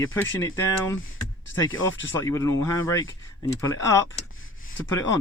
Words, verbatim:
You're pushing it down to take it off, just like you would a normal handbrake, and you pull it up to put it on.